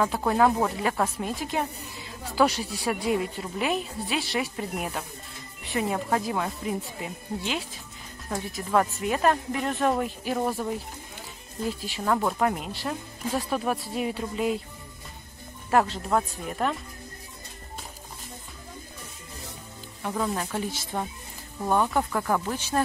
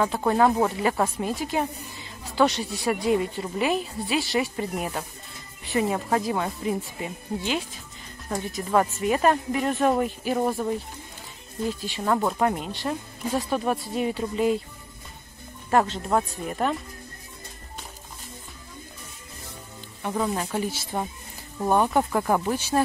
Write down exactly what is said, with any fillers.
Такой набор для косметики. сто шестьдесят девять рублей. Здесь шесть предметов. Все необходимое, в принципе, есть. Смотрите, два цвета, бирюзовый и розовый. Есть еще набор поменьше за сто двадцать девять рублей. Также два цвета. Огромное количество лаков, как обычно.